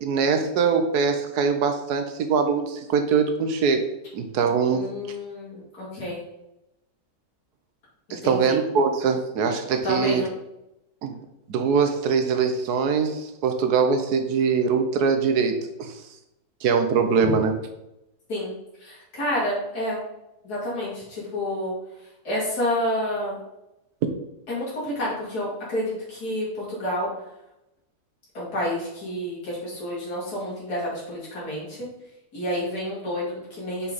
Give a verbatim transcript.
E nessa o P S caiu bastante, segundo o aluno de cinquenta e oito com Chega. Então, Hum, ok. eles estão Entendi. ganhando força. Eu acho que daqui Também. duas, três eleições, Portugal vai ser de ultradireita, que é um problema, né? Sim. Cara, é, exatamente. Tipo, essa. É muito complicado, porque eu acredito que Portugal é um país que, que as pessoas não são muito engajadas politicamente. E aí vem um doido que nem esse.